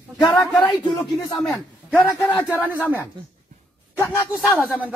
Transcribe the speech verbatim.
Gara-gara ideologi ini sampean, gara-gara ajaran ini sampean. Gak ngaku salah sampean.